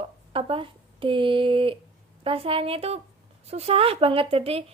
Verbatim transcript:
apa di rasanya itu susah banget, jadi